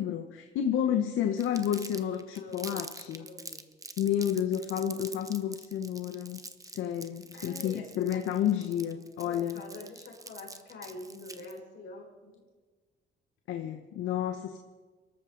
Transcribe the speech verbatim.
E bolo de cenoura, você gosta de bolo de cenoura com chocolate? Meu Deus, eu, falo, eu faço um bolo de cenoura, sério, tem que experimentar um dia, olha. Por causa de chocolate caindo, né, assim, ó. É, nossa,